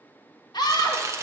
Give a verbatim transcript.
(no speech)